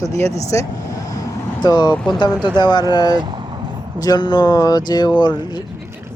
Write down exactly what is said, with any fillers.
তো দিয়ে দিচ্ছে। তো পন্থামেন্ট দেওয়ার জন্য যে ওর